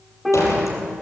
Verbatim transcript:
(no speech)